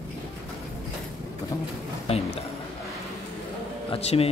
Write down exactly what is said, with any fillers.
보통 입니다. 아침에